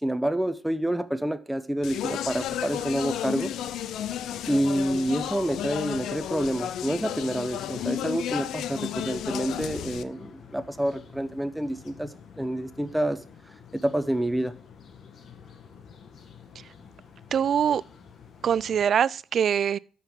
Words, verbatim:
Sin embargo, soy yo la persona que ha sido Y elegida bueno, para señor, ocupar este nuevo recorrido dos cargo, mil doscientos metros en todo el y eso me trae me trae problemas. No es la primera vez, o sea, es algo que me pasa recurrentemente, eh, me ha pasado recurrentemente en distintas en distintas etapas de mi vida. ¿Tú consideras que